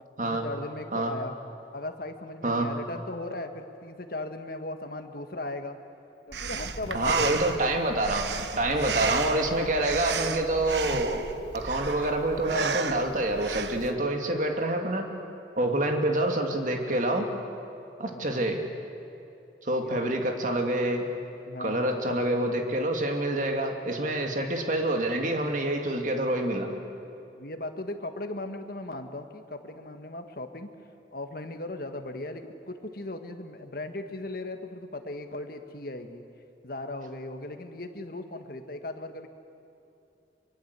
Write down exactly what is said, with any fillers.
तीन से चार दिन हाँ में एक तो आया। हाँ अगर साइज समझ में नहीं आया, रिटर्न तो हाँ हो रहा है, फिर तीन से चार दिन में वो सामान दूसरा आएगा, तो पूरा हफ्ता हाँ बर्बाद वही तो टाइम बता रहा हूँ, टाइम बता रहा हूँ। और इसमें क्या रहेगा अपन के तो अकाउंट वगैरह पे तो मैं अपन डालता है यार वो सब चीजें, तो इससे बेटर है अपना ऑफलाइन पे जाओ, सबसे देख के लाओ अच्छे से। सो ये बात फैब्रिक अच्छा लगे, कलर हाँ। अच्छा लगे, वो देख के लो, सेम मिल जाएगा इसमें, सेटिस्फाइड हो जाएंगी हमने यही चूज किया था और वही मिला। ये बात तो देख, कपड़े के मामले में तो मैं मानता हूँ कि कपड़े के मामले में आप शॉपिंग ऑफलाइन ही करो, ज़्यादा बढ़िया है। लेकिन कुछ कुछ चीज़ें होती हैं, जैसे ब्रांडेड चीज़ें ले रहे हैं तो फिर तो पता ही है क्वालिटी अच्छी आएगी, ज़ारा हो गई हो गई, लेकिन ये चीज़ रोज़ कौन खरीदता है, एक आध बार कभी